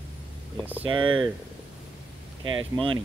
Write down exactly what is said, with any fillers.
Yes, sir. Cash money.